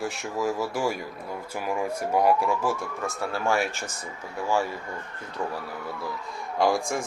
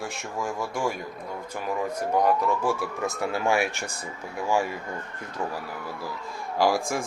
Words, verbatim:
дощовою водою, ну в цьому році багато роботи, просто немає часу, поливаю його фільтрованою водою. А оце